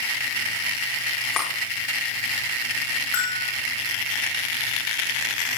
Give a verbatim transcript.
(no speech)